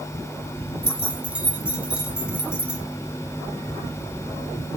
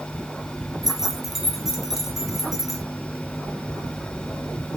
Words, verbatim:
(no speech)